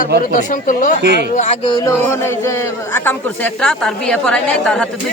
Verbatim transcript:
দর্শন করলো, আগে হইলো ওখানে যে আকাম করছে একটা, তার বিয়ে পড়ায় নাই, তার হাতে